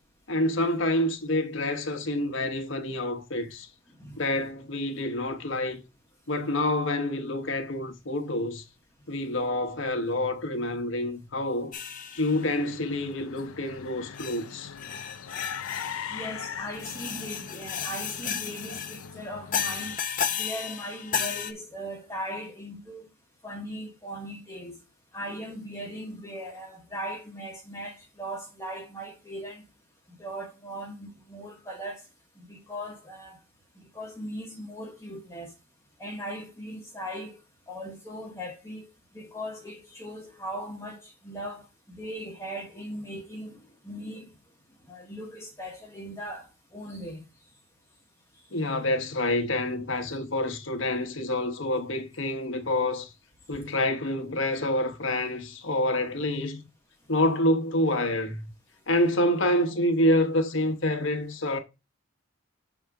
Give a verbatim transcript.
And sometimes they dress us in very funny outfits that we did not like. But now, when we look at old photos, we laugh a lot remembering how cute and silly we looked in those clothes. Yes, I see baby, uh, I see baby's picture of mine where my hair is uh, tied into funny ponytails. I am wearing uh, bright match match clothes like my parent dot on more colors because uh, because means more cuteness, and I feel shy also happy because it shows how much love they had in making me uh, look special in the own way. Yeah, that's right. And fashion for students is also a big thing because we try to impress our friends or at least not look too wired. And sometimes we wear the same favorite shirt